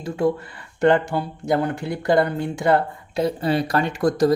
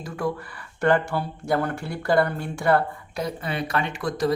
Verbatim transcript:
দুটো প্ল্যাটফর্ম যেমন ফ্লিপকার্ট আর মিন্ত্রা কানেক্ট করতে হবে।